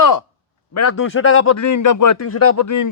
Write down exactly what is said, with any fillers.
বেটা দুইশো টাকা প্রতিদিন ইনকাম করে, তিনশো টাকা প্রতিদিন